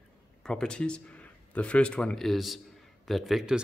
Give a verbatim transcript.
properties. The first one is that vectors